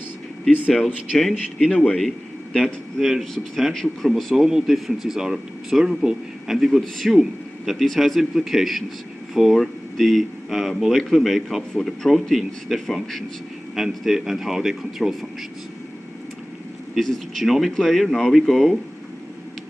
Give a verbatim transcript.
these cells changed in a way that their substantial chromosomal differences are observable, and we would assume that this has implications for the uh, molecular makeup, for the proteins, their functions, and, the, and how they control functions. This is the genomic layer. Now we go